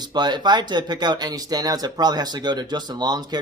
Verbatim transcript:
But if I had to pick out any standouts, it probably has to go to Justin Long's character.